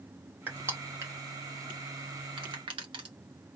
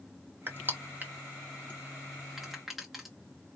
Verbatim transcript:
(no speech)